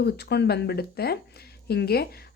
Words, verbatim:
ಹುಚ್ಕೊಂಡು ಬಂದುಬಿಡುತ್ತೆ. ಹೀಗೆ